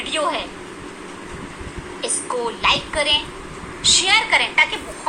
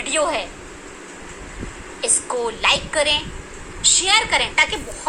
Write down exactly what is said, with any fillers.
video है, इसको like करें, शेयर करें ताकि बहुत